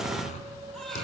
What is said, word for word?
(no speech)